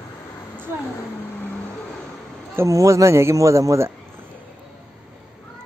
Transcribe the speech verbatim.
Cái mua nó nhảy cái mua ra mua ra